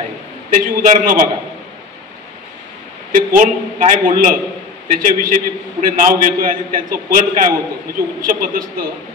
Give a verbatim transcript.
त्याची उदाहरणं बघा. ते कोण काय बोललं त्याच्याविषयी मी पुढे नाव घेतोय आणि त्यांचं पद काय होतं, म्हणजे उच्च पदस्थ